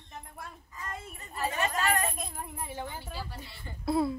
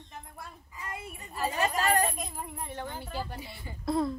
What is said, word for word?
Dame, Juan. Ay, gracias. Esta vez que es imaginario, la voy a traer.